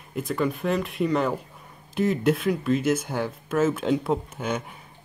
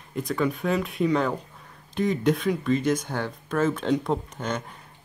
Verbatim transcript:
It's a confirmed female. Two different breeders have probed and popped her